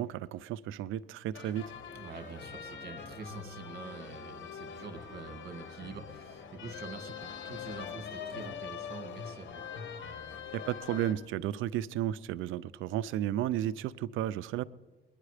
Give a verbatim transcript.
Car la confiance peut changer très, très vite. Ouais, bien sûr, c'est quand même très sensible, hein, et donc c'est dur de trouver un bon équilibre. Écoute, je te remercie pour toutes ces infos, c'était très intéressant. Merci à toi. Il n'y a pas de problème, si tu as d'autres questions ou si tu as besoin d'autres renseignements, n'hésite surtout pas, je serai là